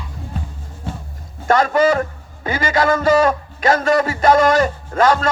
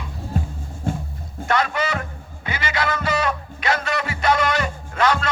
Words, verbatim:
তারপর বিবেকানন্দ কেন্দ্র বিদ্যালয় রামনগর